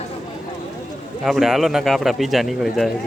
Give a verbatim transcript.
આપણે હાલો ને કે આપણા પીઝા નીકળી જાય.